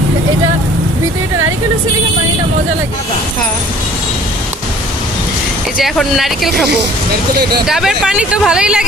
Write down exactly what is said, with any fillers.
এটা ভিতরে এটা নারকেল আছে দেখে পানিটা মজা লাগে। হ্যাঁ এই যে এখন নারকেল খাবো। ডাবের পানি তো ভালোই লাগে।